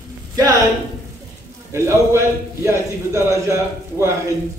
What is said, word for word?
كان الأول يأتي بدرجة واحد